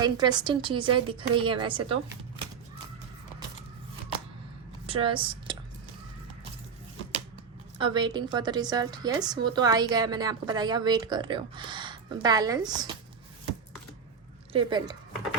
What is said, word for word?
Interesting चीज़ें दिख रही है वैसे तो। Trust, a waiting for the result, yes वो तो आ ही गया, मैंने आपको बताया वेट कर रहे हो। Balance, rebuild,